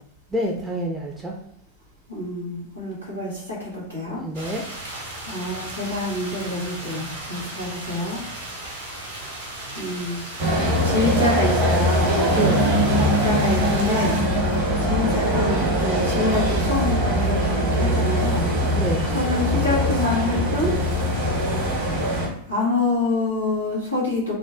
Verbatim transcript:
네, 당연히 알죠. 음, 오늘 그걸 시작해 볼게요. 네. 어, 제가 문제를 내볼게요. 기다려주세요. 음, 지휘자가 있어요. 지휘자가 있는데, 지휘자가 지휘자가 처음에 하잖아요. 네. 시작부터 하면 아무 소리도